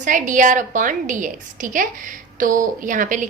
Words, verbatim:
है D R upon D x, ठीक है। तो यहाँ पे